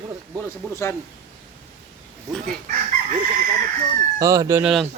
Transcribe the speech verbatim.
Bulo sa bulusan. Bulki. Bulo sa kasamot yun. Oh, doon na lang.